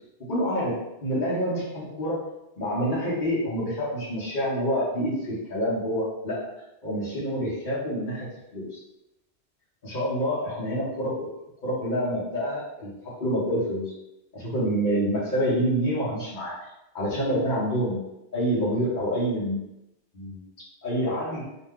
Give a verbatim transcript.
وكله عارف ان الاهلي هو مش اتحاد الكوره، مع من ناحيه ايه هم بيخافوا، مش ماشيين ان هو تقيل في الكلام جوه، لا، هو ماشيين ان هم بيخافوا من ناحيه الفلوس. ما شاء الله احنا هنا الكوره الكوره كلها مبداها، الاتحاد كله مبداه الفلوس. اشوف الم- المكسبه يجي لي منين وهمشي معاه. علشان لو كان عندهم اي ضمير او اي اي عدل،